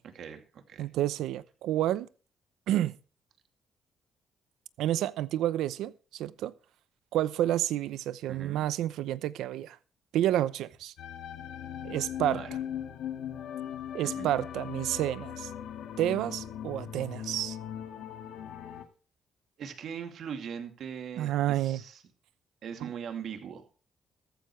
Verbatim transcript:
Ok, ok. Entonces sería, ¿cuál? En esa antigua Grecia, ¿cierto? ¿Cuál fue la civilización Ujú. más influyente que había? Pilla las opciones. Vale. Esparta, Ujú. Esparta, Micenas, Tebas o Atenas. Es que influyente Ay, es, es muy ambiguo.